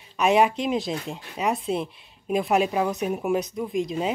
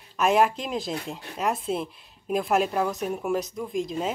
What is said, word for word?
Aí aqui, minha gente, é assim, como eu falei pra vocês no começo do vídeo, né?